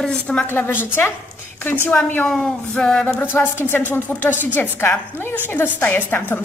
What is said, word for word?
Prezes ma klawerzycie. Kręciłam ją w, we Wrocławskim Centrum Twórczości Dziecka. No i już nie dostaję stamtąd.